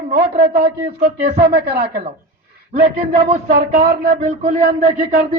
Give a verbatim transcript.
note रहता है कि इसको कैसे में करा के लाओ, लेकिन जब उस सरकार ने बिल्कुल ही अनदेखी कर दी